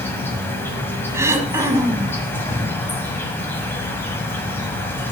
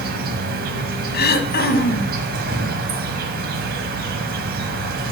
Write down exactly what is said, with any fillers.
(no speech)